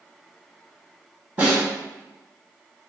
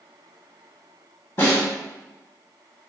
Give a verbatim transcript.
(no speech)